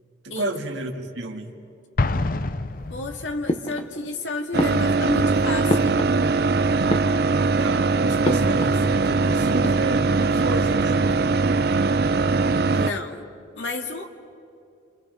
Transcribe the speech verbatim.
E qual é o gênero do filme? Poxa, mas se eu te disser o gênero, é muito fácil. Não, mais um?